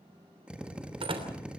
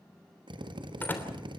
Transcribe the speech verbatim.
(no speech)